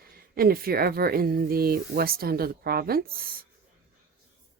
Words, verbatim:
And if you're ever in the west end of the province,